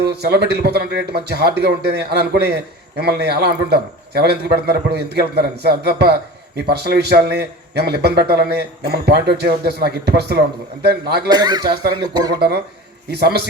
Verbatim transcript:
Celebrity వెళ్ళిపోతానంటే మంచి హార్ట్గా ఉంటేనే అని అనుకుని మిమ్మల్ని అలా అంటుంటాను. సెలవు ఎందుకు పెడుతున్నారు, ఇప్పుడు ఎందుకు వెళ్తున్నారని. సార్ అది తప్ప మీ పర్సనల్ విషయాల్ని మిమ్మల్ని ఇబ్బంది పెట్టాలని మిమ్మల్ని పాయింట్అవుట్ చేసే ఉద్దేశం నాకు ఎట్టి పరిస్థితుల్లో ఉంటుంది. అంటే నాకులాగా మీరు చేస్తారని నేను కోరుకుంటాను. ఈ సమస్య